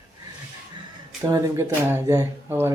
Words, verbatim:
તમે તેમ કહેતા જાય સવારે